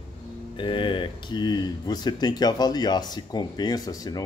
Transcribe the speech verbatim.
é que você tem que avaliar se compensa, se não